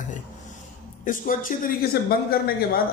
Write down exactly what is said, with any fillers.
है। इसको अच्छी तरीके से बंद करने के बाद